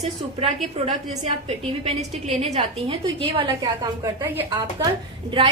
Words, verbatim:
जैसे सुप्रा के प्रोडक्ट जैसे आप टीवी पेन स्टिक लेने जाती हैं तो ये वाला क्या काम करता है, ये आपका ड्राई